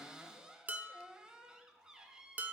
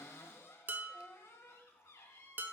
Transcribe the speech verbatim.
(no speech)